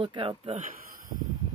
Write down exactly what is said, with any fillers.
Look out the